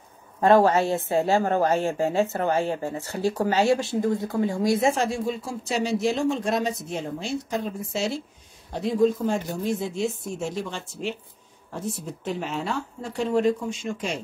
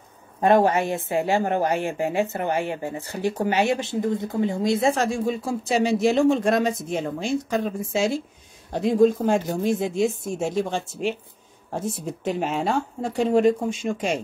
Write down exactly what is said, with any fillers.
روعه يا سلام، روعه يا بنات، روعه يا بنات. خليكم معايا باش ندوز لكم الهميزات. غادي نقول لكم الثمن ديالهم والغرامات ديالهم. غير نقرب نسالي غادي نقول لكم هاد الهميزه ديال السيده اللي بغات تبيع غادي تبدل معنا. انا كنوريكم شنو كاين.